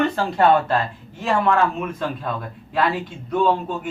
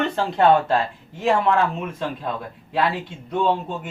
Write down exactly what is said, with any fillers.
मूल संख्या होता है, ये हमारा मूल संख्या होगा, यानी कि दो अंकों की